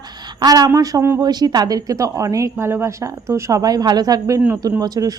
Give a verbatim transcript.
আর আমার সমবয়সী তাদেরকে তো অনেক ভালোবাসা। তো সবাই ভালো থাকবেন, নতুন বছরে